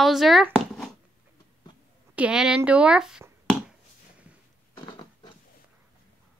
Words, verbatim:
Bowser, Ganondorf,